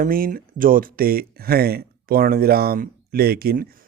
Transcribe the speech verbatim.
ज़मीन जोतते हैं पूर्ण विराम लेकिन